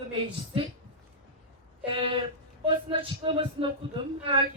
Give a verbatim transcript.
Meclisi. E, basın açıklamasını okudum. Herkes